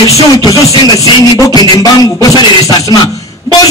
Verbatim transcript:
élection tozo senga seni bokende mbangu bosala recensement